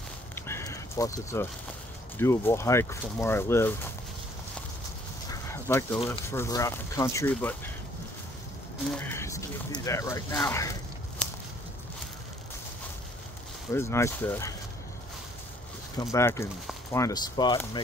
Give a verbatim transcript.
Plus it's a doable hike from where I live. I'd like to live further out in the country, but eh, I just can't do that right now. But it's nice to just come back and find a spot and make